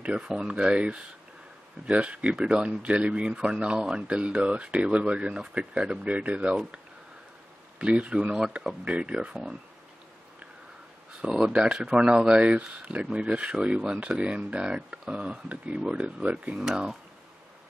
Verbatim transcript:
your phone, guys. Just keep it on Jelly Bean for now until the stable version of KitKat update is out. Please do not update your phone. So that's it for now, guys. Let me just show you once again that uh, the keyboard is working now.